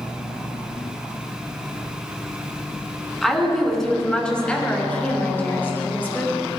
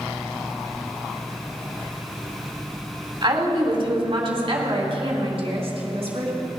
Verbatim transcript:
I will be with you as much as ever I can, my dearest.